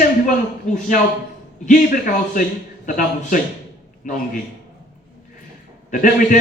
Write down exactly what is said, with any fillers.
Yang juga pusnya gibir kau sing, tetap pusing nonggi. Tidak